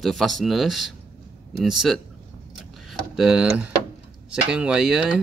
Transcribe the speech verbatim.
the fasteners, insert the second wire